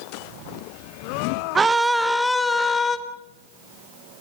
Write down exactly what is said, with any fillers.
(no speech)